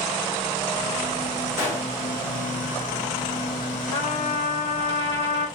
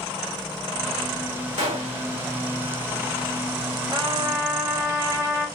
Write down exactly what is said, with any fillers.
(no speech)